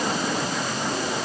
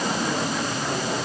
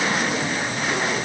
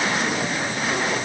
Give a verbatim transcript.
(no speech)